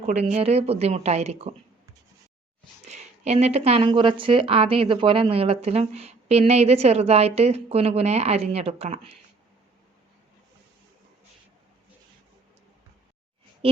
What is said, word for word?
കുടുങ്ങിയൊരു ബുദ്ധിമുട്ടായിരിക്കും. എന്നിട്ട് കനം കുറച്ച് ആദ്യം ഇതുപോലെ നീളത്തിലും പിന്നെ ഇത് ചെറുതായിട്ട് കുനുകുനെ അരിഞ്ഞെടുക്കണം.